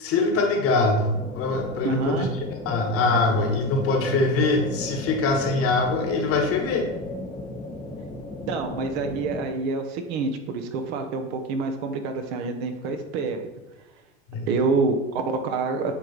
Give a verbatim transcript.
Se ele tá ligado para ele poder Aham. tirar a água e não pode ferver, se ficar sem água, ele vai ferver. Então, mas aí, aí é o seguinte, por isso que eu falo que é um pouquinho mais complicado assim, a gente tem que ficar esperto. Eu coloco a água,